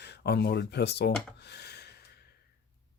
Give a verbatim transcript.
unloaded pistol.